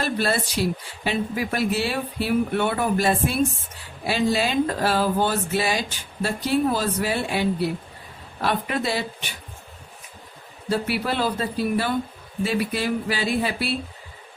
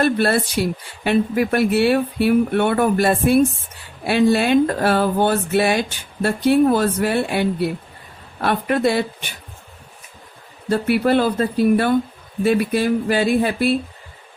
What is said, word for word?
blessed him, and people gave him lot of blessings, and land uh, was glad. The king was well and gay. After that, the people of the kingdom, they became very happy,